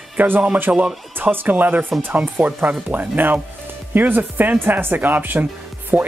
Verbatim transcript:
You guys know how much I love Tuscan leather from Tom Ford Private Blend. Now, here's a fantastic option for